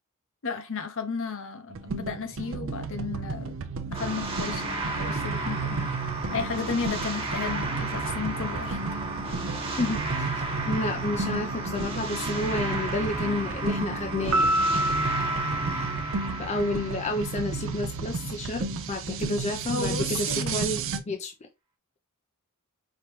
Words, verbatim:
لأ، إحنا أخدنا بدأنا C وبعدين دخلنا في Python خلاص الاتنين أي حاجة تانية ده كان اجتهاد شخصي كله يعني. لأ، مش عارفة بصراحة، بس هو يعني ده اللي كان اللي إحنا أخدناه في أول أول سنة C++، C# بعد كده Java، بعد كده سيكوال، بي إتش بي.